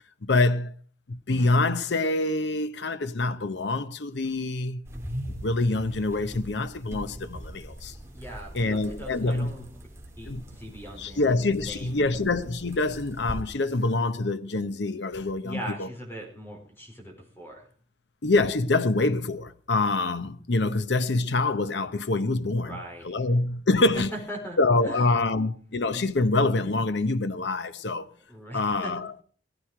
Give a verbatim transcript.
But Beyonce kind of does not belong to the really young generation. Beyonce belongs to the millennials, Yeah, Beyonce and does. and I the, don't see, see Beyonce in yeah, the she, she same. yeah she doesn't she doesn't um she doesn't belong to the Gen Z or the real young Yeah, she's people. a bit more. She's a bit before. Yeah, she's definitely way before. Um, you know, because Destiny's Child was out before you was born. Right. Hello. So um, you know, she's been relevant longer than you've been alive. So uh, Right.